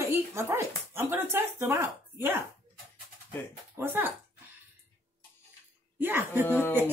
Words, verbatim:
Eat my grapes. I'm gonna test them out. Yeah. Okay. What's up? Yeah. Um.